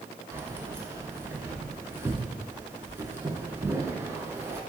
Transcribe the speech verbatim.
(no speech)